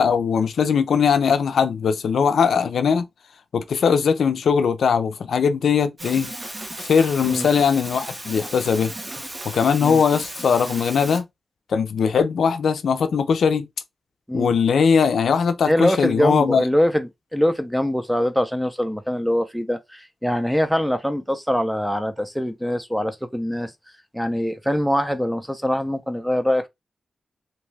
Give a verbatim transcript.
او مش لازم يكون يعني اغنى حد، بس اللي هو حقق غناه واكتفائه الذاتي من شغله وتعبه في الحاجات ديت ايه، خير مثال يعني ان الواحد يحتسب به. وكمان هو يا اسطى رغم غناه ده كان بيحب واحدة اسمها فاطمة كشري، مم. واللي هي يعني هي واحدة هي بتاعت اللي وقفت كشري وهو جنبه اللي بقى. وقفت اللي وقفت جنبه وساعدته عشان يوصل للمكان اللي هو فيه ده. يعني هي فعلا الافلام بتأثر على على تأثير الناس وعلى سلوك الناس. يعني فيلم واحد ولا مسلسل واحد ممكن يغير رأيك